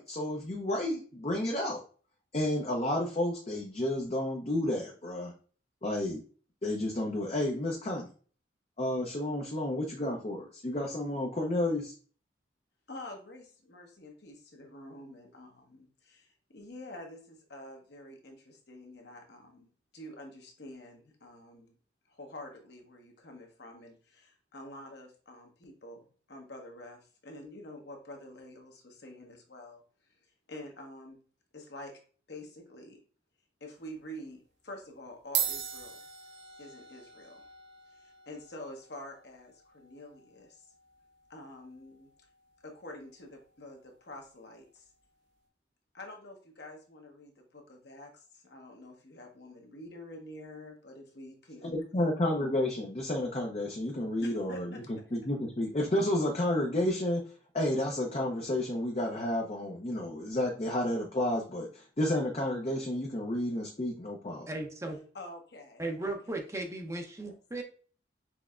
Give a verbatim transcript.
So if you right, bring it out. And a lot of folks, they just don't do that, bruh. Like, they just don't do it. Hey, Miss Connie, uh, shalom, shalom, what you got for us? You got something on Cornelius? Uh, grace, mercy, and peace to the room. And um, yeah, this is uh, very interesting, and I um, do understand um, wholeheartedly where you're coming from. And a lot of um, people, um, Brother Ref, and you know what Brother Leos was saying as well. And um, it's like, basically, if we read, first of all, all Israel isn't Israel. And so as far as Cornelius, um, according to the, the, the proselytes, I don't know if you guys want to read the book of Acts. I don't know if you have woman reader in there, but if we can... This ain't a congregation. This ain't a congregation. You can read or you can speak. You can speak. If this was a congregation, hey, that's a conversation we got to have on, you know, exactly how that applies. But this ain't a congregation. You can read and speak, no problem. Hey, so, oh, okay. Hey, real quick, K B, when she fit,